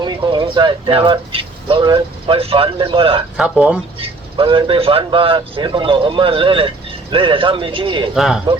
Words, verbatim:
มีโครงใส่แต่ว่าบังเอิญไปฝันเป็นบ่ล่ะครับผมบังเอิญไปฝันว่าเห็นผมบอกผมมันเลยเลยเลยแต่ทำมีที่รถ